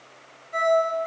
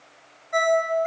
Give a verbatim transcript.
(no speech)